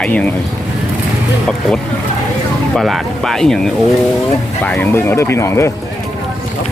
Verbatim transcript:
อย่างปลากดปลาหลาดปลาอีกอย่างโอ้ปลาอย่างเบิ่งเอาเด้อพี่น้องเด้อ